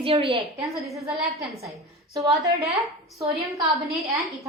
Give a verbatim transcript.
your reactants. So this is the left hand side. So what are there? Sodium carbonate and ethyl